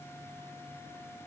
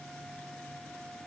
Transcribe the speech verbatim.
(no speech)